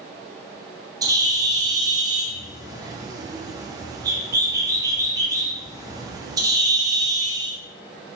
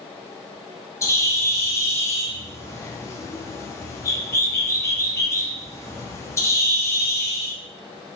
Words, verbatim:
(no speech)